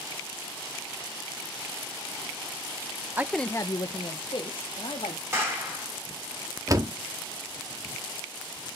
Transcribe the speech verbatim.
I couldn't have you looking in space. I like